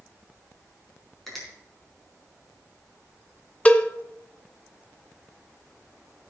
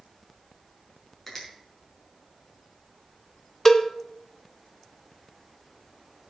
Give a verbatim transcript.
(no speech)